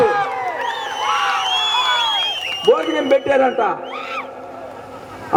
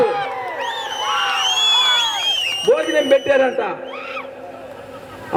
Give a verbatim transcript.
భోజనం పెట్టారంట.